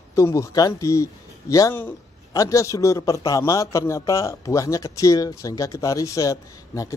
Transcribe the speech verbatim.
tumbuhkan di yang ada sulur pertama ternyata buahnya kecil, sehingga kita riset. Nah,